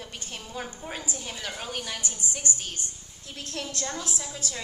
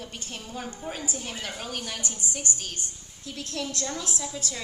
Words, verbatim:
It became more important to him in the early nineteen sixties. He became General Secretary